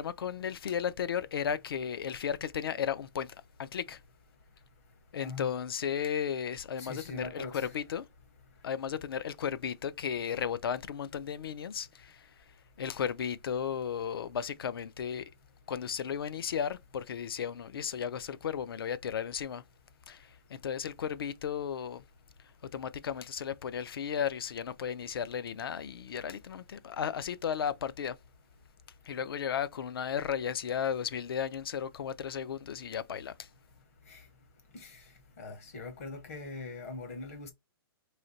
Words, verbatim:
El problema con el F I D anterior era que el F I D que él tenía era un point and click. Entonces, además sí, de tener sí, el cuervito, además de tener el cuervito que rebotaba entre un montón de minions, el cuervito básicamente cuando usted lo iba a iniciar, porque decía uno, listo, ya gastó el cuervo, me lo voy a tirar encima. Entonces el cuervito automáticamente usted le ponía el F I D y usted ya no podía iniciarle ni nada y era literalmente así toda la partida. Y luego llegaba con una R y hacía dos mil de daño en cero coma tres segundos y ya baila. Ah, sí, recuerdo que a Moreno le gustaba